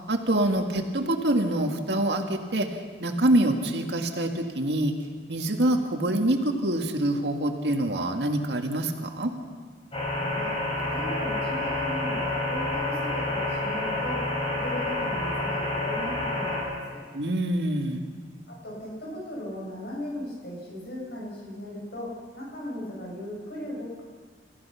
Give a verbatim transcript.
あと、あの、ペットボトルの蓋を開けて中身を追加したいときに、水がこぼれにくくする方法っていうのは何かありますか？例えば自宅にフィルター水道をしまうと、ボトルからの水がこぼれにくくなります。うーん。あと、ペットボトルを斜めにして静かに閉めると、中の水がゆっくり動く